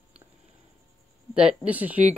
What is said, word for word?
that this is you